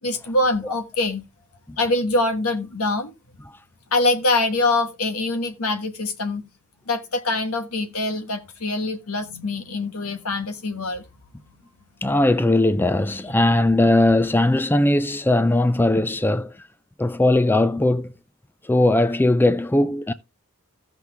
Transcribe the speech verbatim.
Wistborn, okay. I will jot that down. I like the idea of a unique magic system. That's the kind of detail that really plugs me into a fantasy world. Oh, it really does. And uh, Sanderson is uh, known for his uh, prolific output. So if you get hooked,